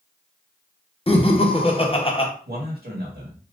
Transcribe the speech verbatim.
One after another